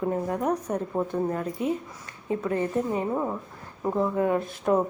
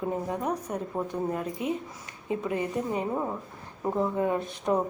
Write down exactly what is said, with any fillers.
పెట్టుకున్నాం కదా, సరిపోతుంది అడిగి. ఇప్పుడైతే నేను ఇంకొక స్టవ్